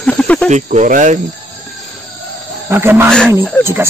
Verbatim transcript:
digoreng. Bagaimana ini jika